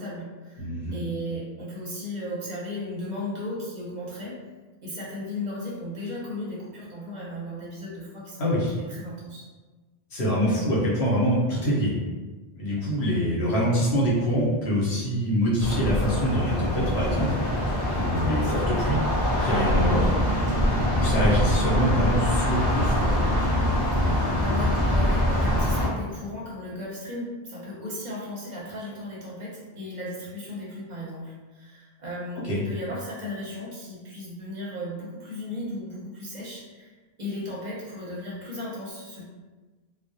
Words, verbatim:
Mmh mh. Et on peut aussi, heu, observer une demande d'eau qui augmenterait et certaines villes nordiques ont déjà connu des coupures temporaires, hein, lors d'épisodes de froid qui sont qui sont très intenses. C'est vraiment fou à quel point vraiment tout est lié. Mais du coup, les le ralentissement des courants peut aussi modifier la façon dont les tempêtes, par exemple, ou les fortes pluies prévaillent dans l'Europe, ou ça agit seulement vraiment sur le froid? Alors, heu, le ralentissement des courants comme le Gulf Stream, ça peut aussi influencer la trajectoire des tempêtes et la distribution des pluies, par exemple. Hem, OK. il peut y avoir certaines régions qui puissent devenir, heu, beaucoup plus humides ou beaucoup plus sèches et les tempêtes pourraient devenir plus intenses